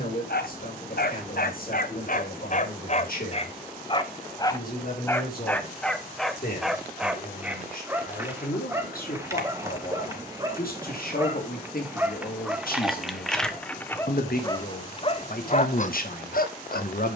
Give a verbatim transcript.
witness Doctor Buchanan sat limping upon her wooden chair. He was eleven years old, thin and ill-nourished. I reckon we'll fix your pluck, Caldwell, just to show what we think of your old cheesy nature. On the big road, fighting in the moonshine, and rub